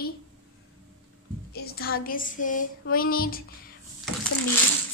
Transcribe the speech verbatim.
इस धागे से we need some beads.